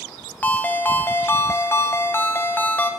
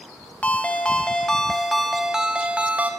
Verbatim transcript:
(no speech)